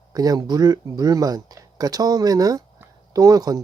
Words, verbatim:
그냥 물, 물만, 그러니까 처음에는 똥을 건져